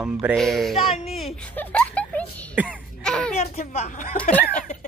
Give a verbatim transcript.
Hombre. Dani. Despierta.